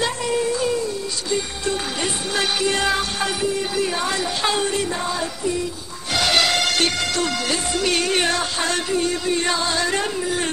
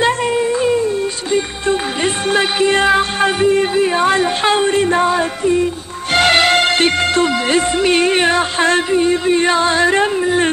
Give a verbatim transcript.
تعيش بكتب اسمك يا حبيبي على الحور العتيق، تكتب اسمي يا حبيبي على رمل